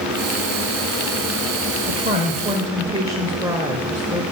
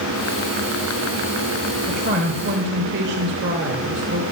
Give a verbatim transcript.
Try on twenty completions per hour.